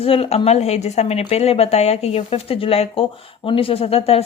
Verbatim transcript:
अमल है। जैसा मैंने पहले बताया कि ये फिफ्थ जुलाई को उन्नीस सौ सतहत्तर